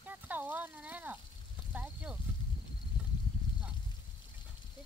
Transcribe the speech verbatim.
Já tá ó, não é não? Baju.